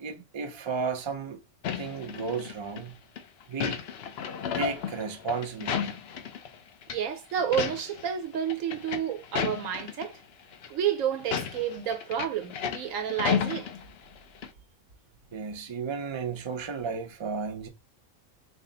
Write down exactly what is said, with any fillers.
If, if uh, something goes wrong, we take responsibility. Yes, the ownership is built into our mindset. We don't escape the problem, we analyze it. Yes, even in social life, uh,